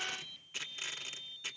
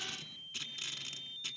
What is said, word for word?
(no speech)